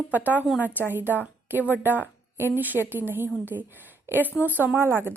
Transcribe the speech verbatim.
ਪਤਾ ਹੋਣਾ ਚਾਹੀਦਾ ਕਿ ਵੱਡਾ ਇੰਨੀ ਛੇਤੀ ਨਹੀਂ ਹੁੰਦੇ, ਇਸ ਨੂੰ ਸਮਾਂ ਲੱਗਦਾ